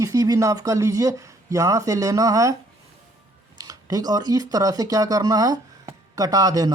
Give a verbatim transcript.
किसी भी नाप का लीजिए, यहाँ से लेना है, ठीक। और इस तरह से क्या करना है, कटा देना।